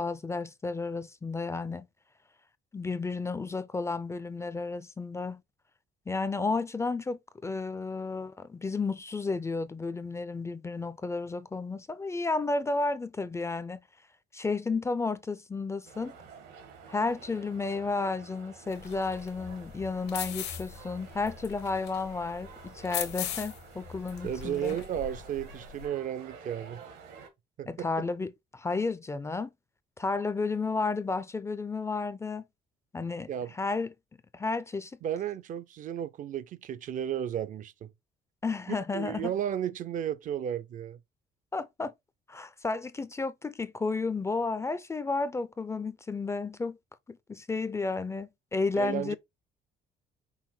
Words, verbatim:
bazı dersler arasında, yani birbirine uzak olan bölümler arasında. Yani o açıdan çok eee, bizi mutsuz ediyordu bölümlerin birbirine o kadar uzak olması, ama iyi yanları da vardı tabii yani. Şehrin tam ortasındasın. Her türlü meyve ağacının, sebze ağacının yanından geçiyorsun. Her türlü hayvan var içeride, okulun içinde. Sebzelerin de ağaçta yetiştiğini öğrendik yani. E tarla bir hayır canım. Tarla bölümü vardı, bahçe bölümü vardı. Hani Ya her her çeşit. ben en çok sizin okuldaki keçilere özenmiştim. Yalan içinde yatıyorlardı ya. Sadece keçi yoktu ki, koyun, boğa, her şey vardı okulun içinde. Çok şeydi yani, Eğlence eğlenceli.